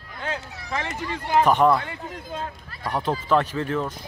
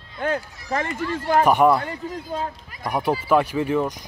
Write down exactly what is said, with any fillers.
Evet, kalecimiz var. Taha. Kalecimiz var. Taha topu takip ediyor.